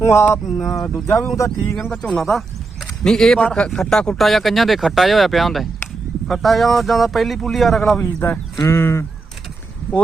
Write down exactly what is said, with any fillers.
ਉਹ ਆ ਦੂਜਾ ਵੀ ਉਹਦਾ ਠੀਕ ਹੈ ਤਾਂ ਝੋਨਾ ਦਾ ਨਹੀਂ ਇਹ ਖੱਟਾ ਖੁੱਟਾ ਜਾਂ ਕਈਆਂ ਦੇ ਖੱਟਾ ਜਿਹਾ ਹੋਇਆ ਪਿਆ ਹੁੰਦਾ ਖੱਟਾ ਜਾਂ ਜਾਂ ਪਹਿਲੀ ਪੁੱਲੀ ਆ ਰਗਲਾ ਬੀਜਦਾ ਹੂੰ